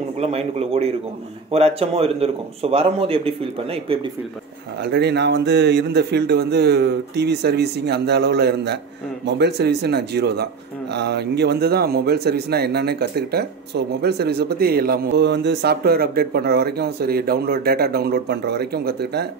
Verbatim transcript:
உனக்குள்ள மைண்டுக்குள்ள ஓடி இருக்கும், ஒரு அச்சமோ இருந்திருக்கும். ஸோ வரும்போது எப்படி ஃபீல் பண்ண, இப்போ எப்படி ஃபீல் பண்ண? ஆல்ரெடி நான் வந்து இருந்த ஃபீல்டு வந்து டிவி சர்வீஸிங் அந்த அளவில் இருந்தேன். மொபைல் சர்வீஸும் நான் ஜீரோ தான். இங்கே வந்து தான் மொபைல் சர்வீஸ்னால் என்னென்னு கற்றுக்கிட்டேன். ஸோ மொபைல் சர்வீஸை பற்றி எல்லாமே வந்து சாஃப்ட்வேர் அப்டேட் பண்ணுற வரைக்கும் சரி, டவுன்லோட் டேட்டா டவுன்லோட் பண்ணுற வரைக்கும் கற்றுக்கிட்டேன்.